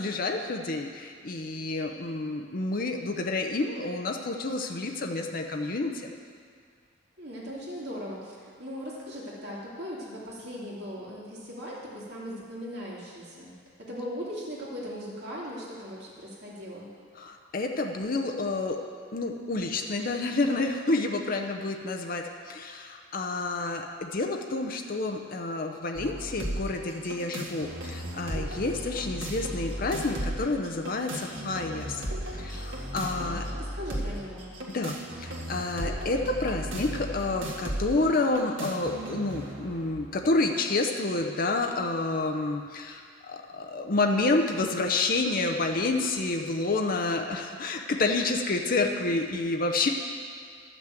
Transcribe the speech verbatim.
ближайших людей. И мы, благодаря им, у нас получилось влиться в местное комьюнити. Это очень здорово. Ну, расскажи тогда, какой у тебя последний был фестиваль, такой самый запоминающийся? Это был уличный какой-то, музыкальный, что там вообще происходило? Это был, э, ну, уличный, да, наверное, его правильно будет назвать. А, дело в том, что э, в Валенсии, в городе, где я живу, э, есть очень известный праздник, который называется Файяс. А, да, а, это праздник, э, в котором, э, ну, который чествует, да, э, момент возвращения Валенсии в лоно католической церкви и вообще